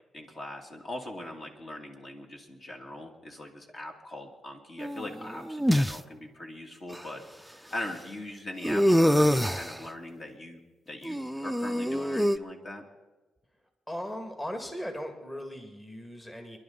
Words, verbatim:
in class, and also when I'm like learning languages in general, is like this app called Anki. I feel like apps in general can be pretty useful, but I don't know. Do you use any apps for any kind of learning that you that you are currently doing or anything like that? Um, honestly, I don't really use any